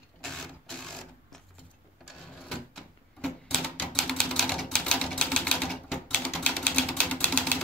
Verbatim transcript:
(no speech)